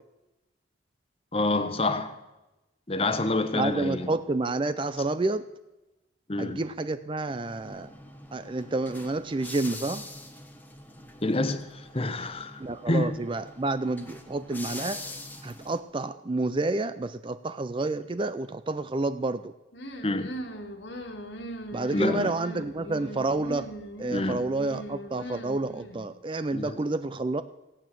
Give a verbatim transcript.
اه صح، لان عسل الابيض فعلا بعد ما هي. تحط معلقه عسل ابيض مم. هتجيب حاجه اسمها ع- انت مالكش في الجيم صح؟ للاسف. لا خلاص، يبقى بعد ما تجي- تحط المعلقه هتقطع موزايه، بس تقطعها صغير كده وتحطها في الخلاط برضو. مم. بعد كده بقى لو لا. عندك مثلا فراوله، آه، مم. فراولايه، قطع فراوله، قطع، اعمل بقى كل ده في الخلاط.